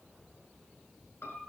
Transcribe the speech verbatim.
(no speech)